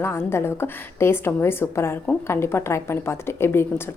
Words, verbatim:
அந்த அளவுக்கு டேஸ்ட் ரொம்பவே சூப்பராக இருக்கும். கண்டிப்பாக ட்ரை பண்ணி பார்த்துட்டு எப்படி இருக்குன்னு சொல்லி